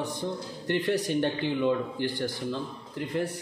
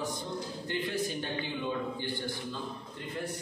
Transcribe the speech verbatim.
Three phase inductive load use చేస్తున్నాం. Three phase